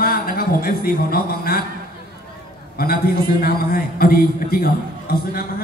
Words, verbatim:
มากนะครับผม เอฟ ซี ของน้องบางนัดบางนัดพี่เขาซื้อน้ำมาให้เอาดีจริงเหรอเอาซื้อน้ำมาให้